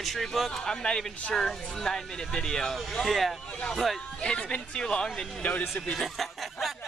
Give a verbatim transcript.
history book. I'm not even sure it's a nine minute video. Yeah, but it's been too long to notice if we didn't talk about it.